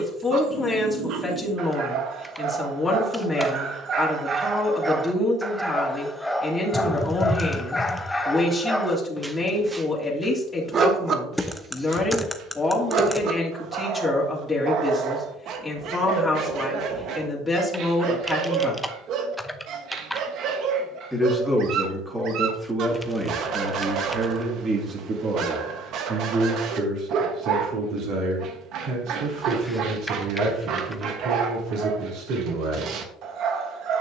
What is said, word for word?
with full plans for fetching Laura in some wonderful manner out of the power of the Doones entirely and into her own hands, where she was to remain for at least a twelvemonth, learning all mother and Annie could teach her of dairy business and farm house life and the best mode of packing butter. It is those that are called up throughout life by the imperative needs of the body, hunger, thirst, sexual desire, and swift fulfillments in reaction to the total physical stimuli.